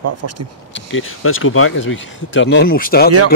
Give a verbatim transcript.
That first team. Okay, let's go back as we to our normal start. Yep.